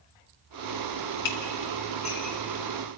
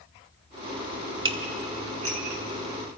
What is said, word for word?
(no speech)